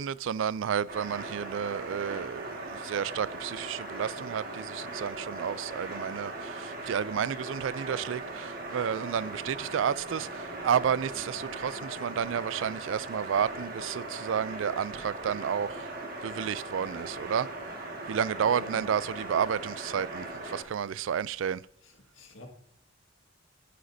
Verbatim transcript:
findet, sondern halt, weil man hier eine äh, sehr starke psychische Belastung hat, die sich sozusagen schon aufs allgemeine, die allgemeine Gesundheit niederschlägt. Äh, und dann bestätigt der Arzt es. Aber nichtsdestotrotz muss man dann ja wahrscheinlich erstmal warten, bis sozusagen der Antrag dann auch bewilligt worden ist, oder? Wie lange dauerten denn da so die Bearbeitungszeiten? Auf was kann man sich so einstellen? Ja.